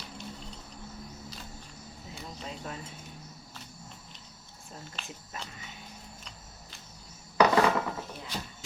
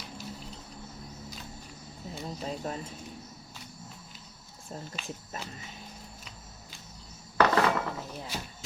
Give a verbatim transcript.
ใส่ลงไปก่อนซอนก็สิบตำ